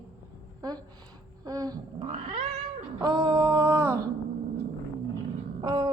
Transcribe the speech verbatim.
อืมอืมโอ้เออ